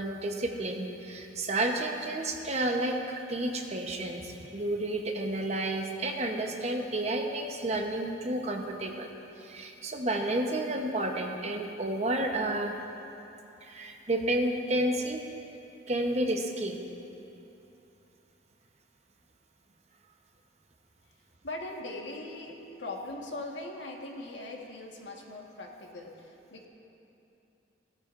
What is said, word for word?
discipline. Search engines uh, like teach patience. You read, analyze, and understand. A I makes learning too comfortable. So balance is important, and over uh, dependency can be risky. But in daily problem solving, I think A I feels much more practical.